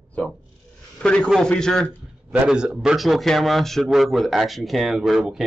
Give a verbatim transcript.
So, pretty cool feature. That is virtual camera. Should work with action cams, wearable cams.